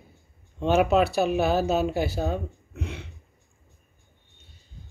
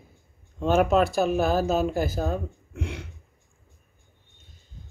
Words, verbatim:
हमारा पाठ चल रहा है दान का हिसाब।